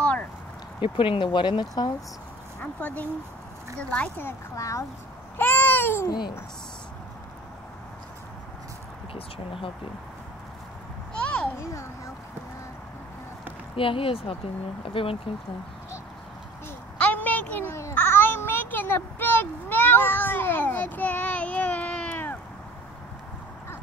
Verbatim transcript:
Or you're putting the what in the clouds? I'm putting the light in the clouds. Thanks! Thanks. I think he's trying to help you. Hey! You're not helping us. Yeah, he is helping you. Everyone can play. Hey. I'm making I'm making a big mountain!